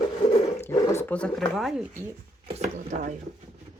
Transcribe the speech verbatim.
Я просто позакриваю і складаю.